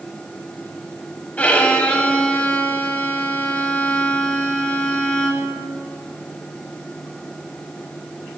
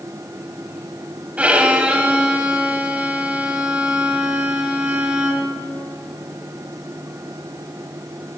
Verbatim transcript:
(no speech)